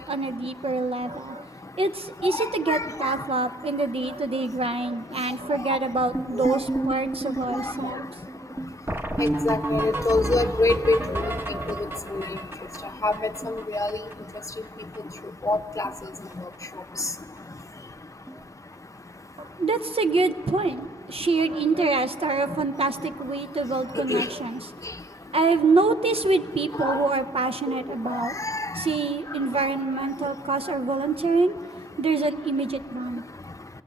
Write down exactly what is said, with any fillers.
on a deeper level. It's easy to get caught up in the day-to-day grind and forget about those parts of ourselves. Exactly, and it's also a great way to look into its really interest. I have met some really interesting people through art classes and workshops. That's a good point. Shared interests are a fantastic way to build connections. I've noticed with people who are passionate about, say, environmental cause or volunteering, there's an immediate bond.